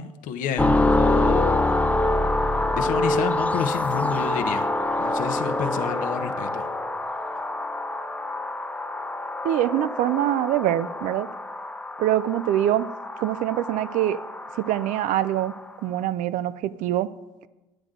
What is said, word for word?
tu vida es un poco desorganizada, más, pero sin rumbo, yo diría. No sé si vos pensabas algo al respecto. Sí, es una forma de ver, ¿verdad? Pero como te digo, como soy una persona que si planea algo como una meta, un objetivo,